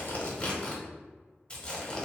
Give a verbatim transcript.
(no speech)